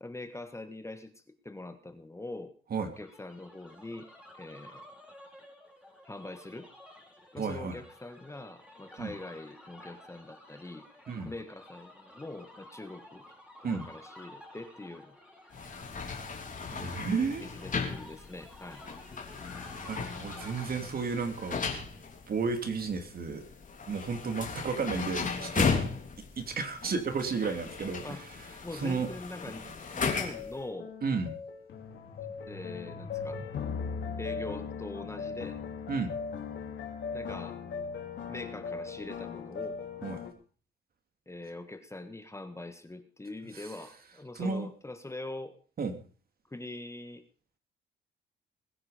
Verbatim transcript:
メーカーさんに依頼して作ってもらったものをおはい。客さんの方に、えー販売する。まあ、そのおはいはい。客さんが、まあ、うん。海外のお客さんだったり、うん。メーカーさんも、まあ、中国とかかうん。ら仕入れてっていうようなビジネスですね。はい。あれ、もう全然そういうなんか、貿易ビジネス、もうほんと全くわかんないんで、ちょっと、い一から教えてほしいぐらいなんですけど、あ、もうその、全然なんか日本の、うん。えー、なんですか、営業と同じで、うん。なんかメーカーから仕入れたものを、はい。えーお客さんに販売するっていう意味では、あのそのその、ただそれをうん。国